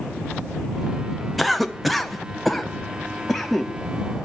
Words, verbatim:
(no speech)